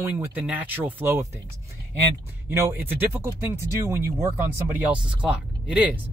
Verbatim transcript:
with the natural flow of things. And, you know, it's a difficult thing to do when you work on somebody else's clock. It is.